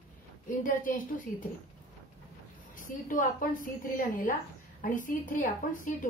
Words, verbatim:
Interchange to C three. C to आपण C three ला नेला आणि सी थ्री आपण सी टू